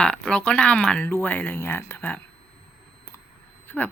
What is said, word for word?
เราก็หน้ามันด้วยอะไรเงี้ยแต่แบบคือแบบ